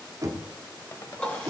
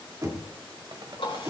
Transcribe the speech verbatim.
(no speech)